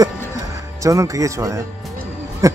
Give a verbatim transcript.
저는 그게 좋아요.